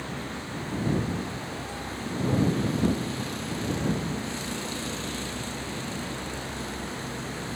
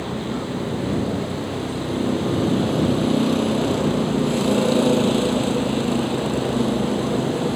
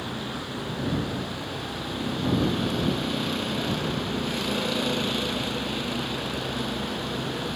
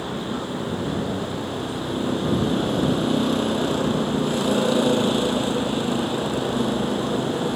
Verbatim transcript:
(no speech)